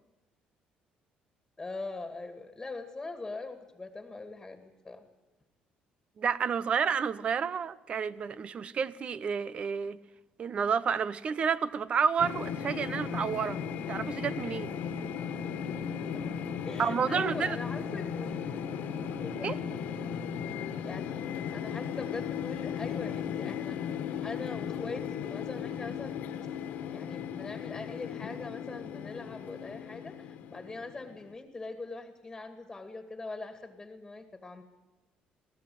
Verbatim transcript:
اه ايوه، لا بس وانا صغيره ما كنتش بهتم قوي بالحاجات دي بصراحه. لا انا صغيره انا صغيره كانت ب- مش مشكلتي إيه إيه النظافه. انا مشكلتي ان انا كنت بتعور واتفاجئ ان انا متعوره، متعرفيش جت منين. او موضوع ايوه انا نضاره. حاسه ان ايه. يعني انا حاسه بجد كل ايوه يا بنتي، احنا انا واخواتي مثلا، احنا مثلا يعني بنعمل اي حاجه، مثلا بنلعب ولا اي حاجه، بعدين مثلا بيومين تلاقي كل واحد فينا عنده تعويضه كده ولا اخد باله ان هي كانت عنده.